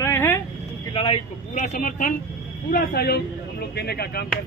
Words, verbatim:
रहे हैं उनकी लड़ाई को पूरा समर्थन, पूरा सहयोग हम लोग देने का काम करते हैं।